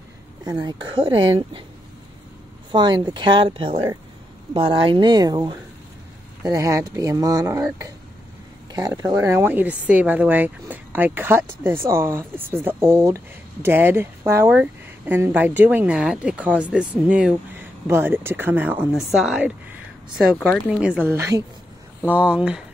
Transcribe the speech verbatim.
and I couldn't find the caterpillar, but I knew that it had to be a monarch caterpillar. And I want you to see, by the way, I cut this off. This was the old dead flower, and by doing that, it caused this new bud to come out on the side. So gardening is a lifelong